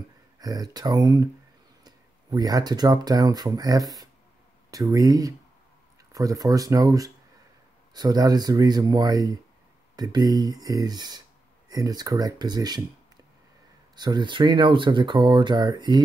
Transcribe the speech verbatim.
uh, tone. We had to drop down from F to E for the first note, so that is the reason why the B is in its correct position. So the three notes of the chord are E,